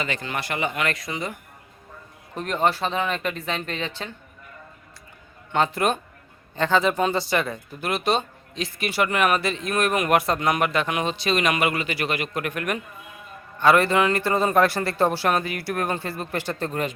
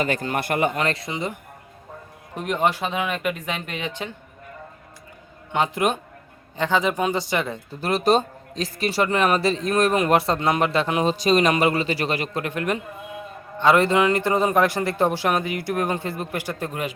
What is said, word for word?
দেখেন মাশাআল্লাহ অনেক সুন্দর, খুবই অসাধারণ একটা ডিজাইন পেয়ে যাচ্ছেন মাত্র এক হাজার পঞ্চাশ টাকায়। তো দ্রুত স্ক্রিনশট মেরে আমাদের ইমো এবং হোয়াটসঅ্যাপ নাম্বার দেখানো হচ্ছে, ওই নাম্বারগুলোতে যোগাযোগ করে ফেলবেন। আর ওই ধরনের নিত্য নতুন কালেকশন দেখতে অবশ্যই আমাদের ইউটিউব এবং ফেসবুক পেজটাতে ঘুরে আসবেন।